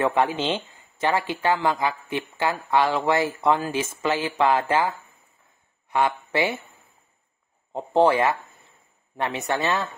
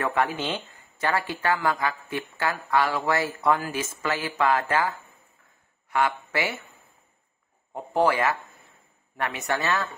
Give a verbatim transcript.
Video kali ini, cara kita mengaktifkan Always On Display pada H P Oppo ya. Nah, misalnya